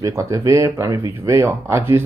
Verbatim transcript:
Veio com a T V, Prime Video veio, ó. A Disney